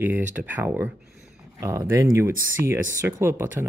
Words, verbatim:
is the power. Uh, then you would see a circular button